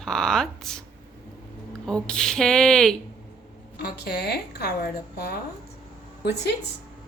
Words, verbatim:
pot. Okay. Okay, cover the pot. Put it